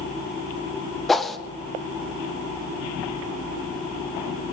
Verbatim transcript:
(no speech)